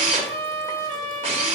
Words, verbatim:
(no speech)